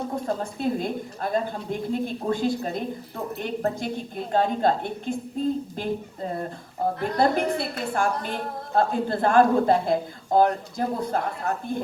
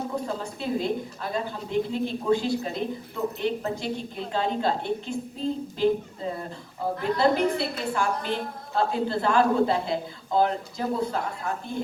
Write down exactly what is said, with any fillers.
को समझते हुए अगर हम देखने की कोशिश करें तो एक बच्चे की किलकारी का एक किस्ती बे बेतरतीब से के साथ में इंतज़ार होता है और जब वो साथ आती है